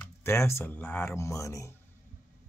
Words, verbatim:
That's a lot of money.